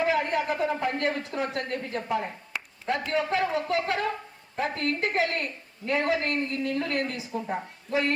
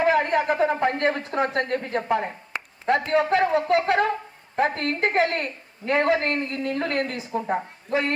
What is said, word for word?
అడిగి అక్కతో పని చేయించుకుని వచ్చని చెప్పి చెప్పాలి. ప్రతి ఒక్కరు ఒక్కొక్కరు ప్రతి ఇంటికి వెళ్ళి నేను నేను ఇన్ని ఇల్లు నేను తీసుకుంటా.